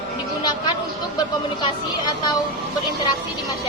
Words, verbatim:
digunakan untuk berkomunikasi atau berinteraksi di masyarakat.